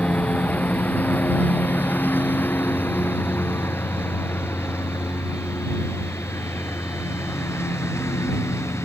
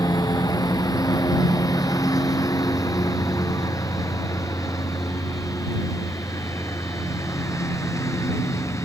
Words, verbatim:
(no speech)